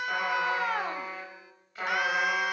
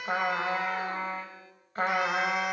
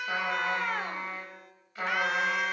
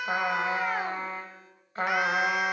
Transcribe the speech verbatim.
(no speech)